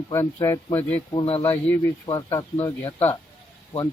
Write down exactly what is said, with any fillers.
पंचायतमध्ये कोणालाही विश्वासात न घेता